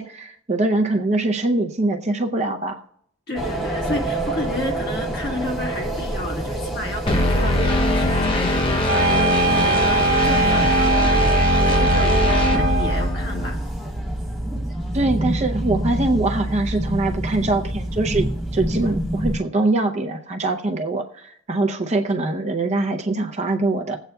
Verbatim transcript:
有的人可能就是生理性的接受不了吧。对对对，所以我感觉可能看个照片还是必要的，就是起码要感觉到这个你也要看吧。对，但是我发现我好像是从来不看照片，就是就基本不会主动要别人发照片给我，然后除非可能人家还挺想发给我的。